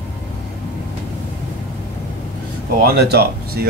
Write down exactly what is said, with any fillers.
Go on the top. See you.